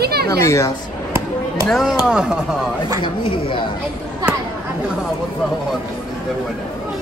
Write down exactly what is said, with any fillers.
Amigas. No, es mi amiga. En tu cara. No, por favor, es buena.